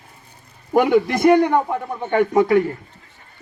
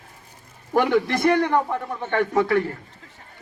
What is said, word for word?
ಒಂದು ದಿಶೆಯಲ್ಲಿ ನಾವು ಪಾಠ ಮಾಡಬೇಕಾಯ್ತು ಮಕ್ಕಳಿಗೆ.